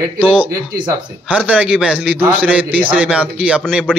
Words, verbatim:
तो रेट के हिसाब से हर तरह की भैंस ली, दूसरे तीसरे में की अपने बड़ी